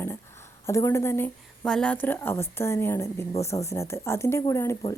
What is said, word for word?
അതുകൊണ്ട് തന്നെ വല്ലാത്തൊരു അവസ്ഥ തന്നെയാണ് ബിഗ് ബോസ് ഹൗസിനകത്ത്. അതിൻ്റെ കൂടെയാണ് ഇപ്പോൾ